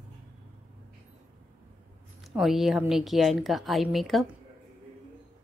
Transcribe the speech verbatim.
और ये हमने किया इनका आई मेकअप।